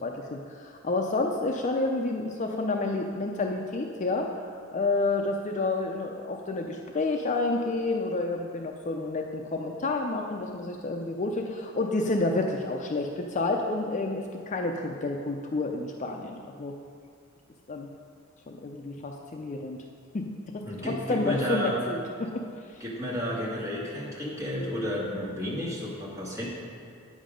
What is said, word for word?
weiter sind. Aber sonst ist schon irgendwie so von der Mentalität her, äh, dass die da oft in ein Gespräch eingehen oder irgendwie noch so einen netten Kommentar machen, dass man sich da irgendwie wohlfühlt. Und die sind ja wirklich auch schlecht bezahlt und äh, es gibt keine Trinkgeldkultur in Spanien. Also das ist dann schon irgendwie faszinierend, dass die trotzdem noch so nett sind. Gibt man da generell kein Trinkgeld oder nur wenig, so ein paar Cent?